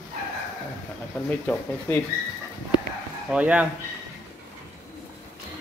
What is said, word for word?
มันไม่จบไม่สิ้นพอยัง